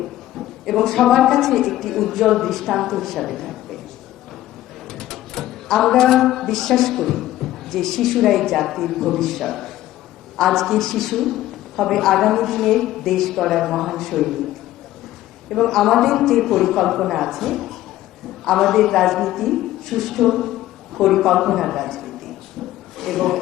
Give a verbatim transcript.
এবং সবার কাছে একটি উজ্জ্বল দৃষ্টান্ত হিসাবে থাকবে। আমরা বিশ্বাস করি যে শিশুরাই জাতির ভবিষ্যৎ। আজকের শিশু হবে আগামী দিনের দেশ গড়ার মহান সৈনিক। এবং আমাদের যে পরিকল্পনা আছে, আমাদের রাজনীতি সুষ্ঠু পরিকল্পনার রাজনীতি এবং